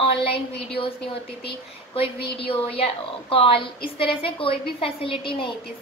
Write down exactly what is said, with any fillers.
Online videos नहीं होती थी, कोई वीडियो या कॉल, इस तरह से कोई भी फैसिलिटी नहीं थी।